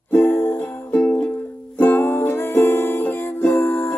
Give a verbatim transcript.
(no speech)